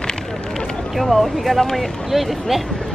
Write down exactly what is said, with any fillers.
今日はお日柄も良いですね。